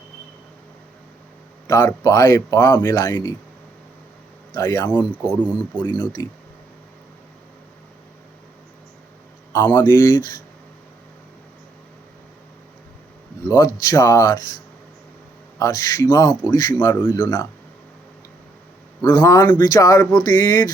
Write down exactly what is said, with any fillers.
তার পায়ে পা মেলায়নি, তাই এমন করুণ পরিণতি। আমাদের লজ্জার আর সীমা পরিসীমা রইল না। প্রধান বিচারপতির